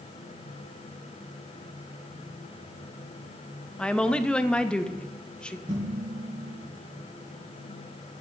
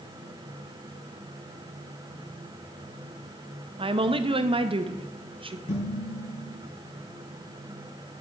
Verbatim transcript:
I am only doing my duty, she